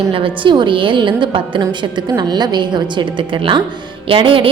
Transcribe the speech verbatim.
ஃப்ளேமில் வச்சு ஒரு ஏழுலேருந்து பத்து நிமிஷத்துக்கு நல்லா வேக வச்சு எடுத்துக்கலாம். இடையிடையே